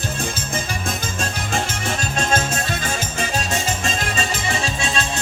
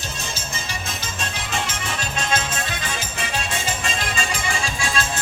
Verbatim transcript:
(no speech)